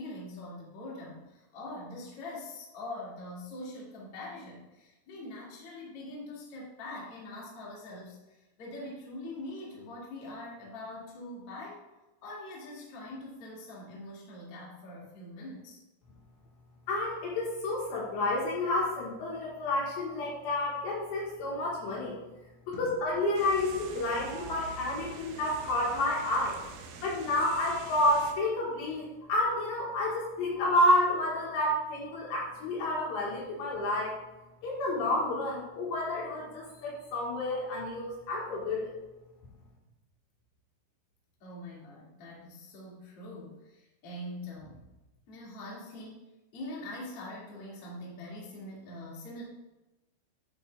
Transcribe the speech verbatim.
feelings or the boredom or the stress or the social comparison, we naturally begin to step back and ask ourselves whether we truly need what we are about to buy or we are just trying to fill some emotional gap for a few minutes. And it is so surprising how simple reflection like that can save so much money. Because earlier I used to blindly buy anything that caught my eye. But now I pause, take a breath, and you know, I just think about whether that thing will actually add a value to my life in the long run, or whether it will just sit somewhere unused and forgotten. Oh my god, that is so true. And um, you know, honestly, even I started doing something very simi- uh, similar